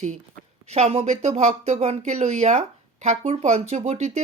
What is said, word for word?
সমবেত ভক্তগণকে লইয়া ঠাকুর পঞ্চবটিতে